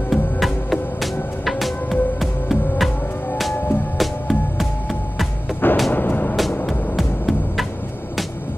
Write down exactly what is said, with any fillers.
(no speech)